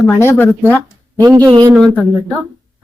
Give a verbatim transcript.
ಮಳೆ ಬರುತ್ತೆ ಹೆಂಗೆ ಏನು ಅಂತ ಅಂದ್ಬಿಟ್ಟು